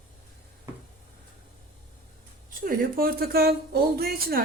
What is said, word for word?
Şöyle portakal olduğu için